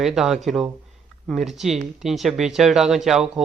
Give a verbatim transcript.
दहा किलो, मिरची तीनशे बेचाळीस डागांची आवक